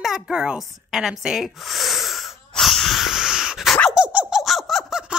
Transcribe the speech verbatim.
back, girls. And I'm saying...